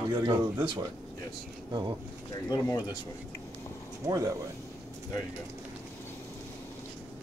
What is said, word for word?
You got to go oh. this way. Yes. Oh, well. There you go. A little more this way. More that way. There you go.